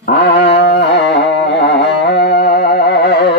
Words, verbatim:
Ah